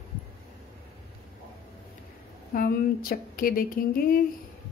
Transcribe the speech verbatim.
हम चक्के देखेंगे।